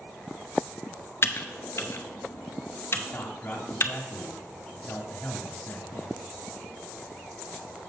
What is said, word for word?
Stop, drop, and back. Tell the helmet set.